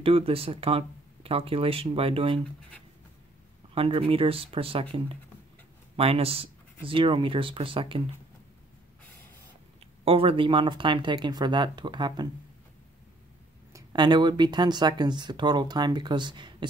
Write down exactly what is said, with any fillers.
Do this cal calculation by doing one hundred meters per second minus zero meters per second over the amount of time taken for that to happen. And it would be ten seconds the total time, because it's